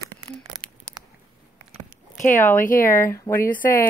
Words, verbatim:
Okay, Ollie, here. What do you say?